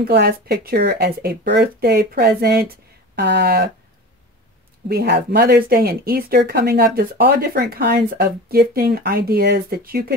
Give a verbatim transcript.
glass picture as a birthday present. Uh, we have Mother's Day and Easter coming up. Just all different kinds of gifting ideas that you could